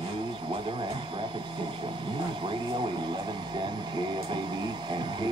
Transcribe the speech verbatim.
News, weather, and traffic station. News Radio eleven ten K F A B and K